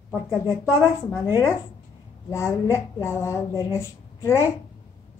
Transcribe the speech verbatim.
porque de todas maneras la, la, la de Nestlé